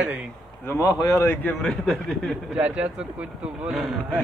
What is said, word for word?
زما خو یاره گمره دادی. چاچا تو कुछ तो बोलो ना.